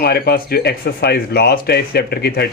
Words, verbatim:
हमारे पास जो exercise last है इस चैप्टर की थर्टी